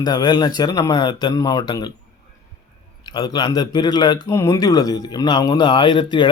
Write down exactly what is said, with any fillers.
இந்த வேலுநாச்சியார் நம்ம தென் மாவட்டங்கள் அதுக்கு அந்த பீரியடில் முந்தி உள்ளது இது. ஏன்னா அவங்க வந்து ஆயிரத்தி